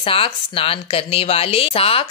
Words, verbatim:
साख स्नान करने वाले साख